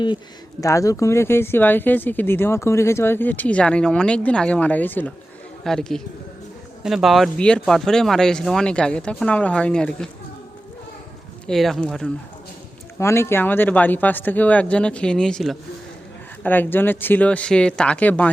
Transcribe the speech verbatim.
দাদুর কুমিরে খেয়েছি বাঘে খেয়েছি কি দিদিমার কুমিরে খেয়েছি বাঘে খেয়েছি ঠিক জানি না, অনেক দিন আগে মারা গেছিলো আর কি, মানে বাবার বিয়ের পর ধরে মারা গেছিলো অনেক আগে, তখন আমরা হয়নি আর কি। এইরকম ঘটনা অনেকে আমাদের বাড়ির পাশ থেকেও একজনে খেয়ে নিয়েছিল, আর একজনের ছিল সে তাকে